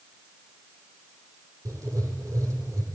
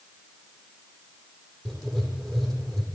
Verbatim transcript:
(no speech)